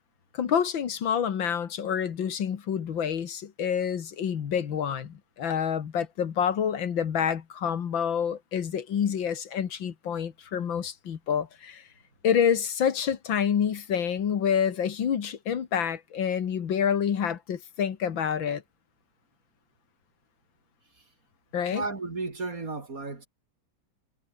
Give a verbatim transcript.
Composing small amounts or reducing food waste is a big one. Uh, but the bottle and the bag combo is the easiest entry point for most people. It is such a tiny thing with a huge impact, and you barely have to think about it, right? Mine would be turning off lights.